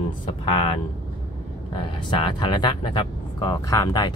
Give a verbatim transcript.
สะพานสาธารณะนะครับก็ข้ามได้